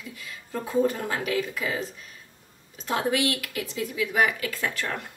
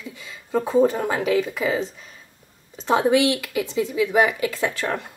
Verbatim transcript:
record on a Monday because start of the week, it's busy with work, et cetera.